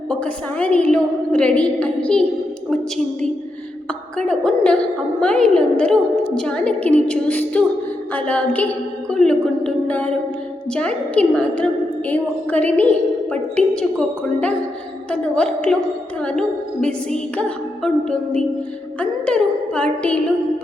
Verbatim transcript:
ఒకసారిలో ready అయ్యి వచ్చింది. అక్కడ ఉన్న అమ్మాయిలందరూ జానకిని చూస్తూ అలాగే కుళ్ళుకుంటున్నారు. జానకి మాత్రం ఏ ఒక్కరిని పట్టించుకోకుండా తన వర్క్లో తాను బిజీగా ఉంటుంది. అందరూ పార్టీలో